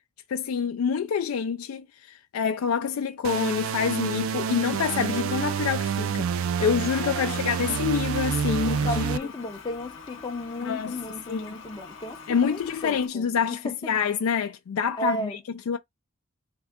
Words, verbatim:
Tipo assim, muita gente é, coloca silicone, faz lipo e não percebe de tão natural que fica. Eu juro que eu quero chegar nesse nível, Fica assim, de... muito bom. Tem uns que ficam muito, Nossa, muito, sim. muito bom. Tem uns que É ficam muito muito diferente fofos. dos artificiais, né? Que dá pra ver É, que aquilo